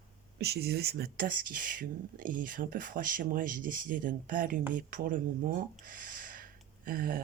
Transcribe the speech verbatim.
Je suis désolée, c'est ma tasse qui fume et il fait un peu froid chez moi et j'ai décidé de ne pas allumer pour le moment. Euh,